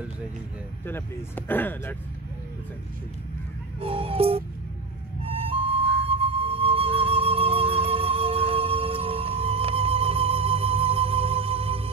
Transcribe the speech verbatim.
रही है। चलें प्लीज लेट्स